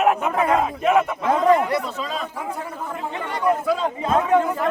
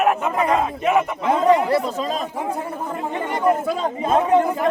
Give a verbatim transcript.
ಕೇಳತ್ತಪ್ಪ